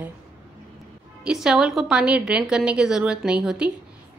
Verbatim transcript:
इस चावल को पानी ड्रेन करने की ज़रूरत नहीं होती,